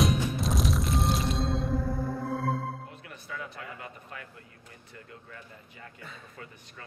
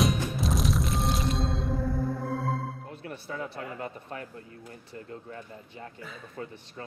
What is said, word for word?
I was going to start out talking about the fight, but you went to go grab that jacket before the scrum.